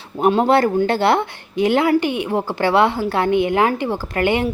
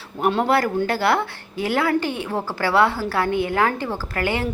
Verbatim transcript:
అమ్మవారు ఉండగా ఎలాంటి ఒక ప్రవాహం కానీ ఎలాంటి ఒక ప్రళయం